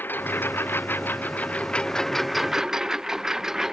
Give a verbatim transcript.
(no speech)